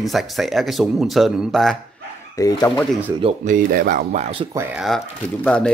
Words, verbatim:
sạch sẽ cái súng Hun Sơn của chúng ta. Thì trong quá trình sử dụng thì để bảo bảo sức khỏe thì chúng ta nên